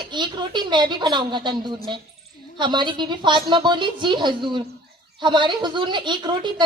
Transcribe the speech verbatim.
एक रोटी मैं भी बनाऊंगा तंदूर में। हमारी बीबी फातिमा बोली जी हजूर। हमारे हुजूर ने एक रोटी